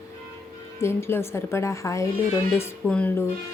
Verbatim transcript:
దీంట్లో సరిపడా ఆయిల్ రెండు స్పూన్లు